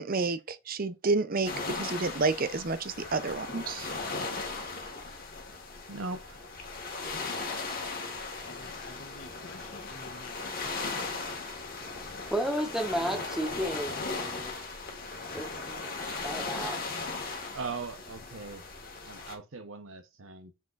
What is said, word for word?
make, she didn't make because you didn't like it as much as the other ones. Nope. Where was the mac chicken? Oh, okay. I'll say it one last time.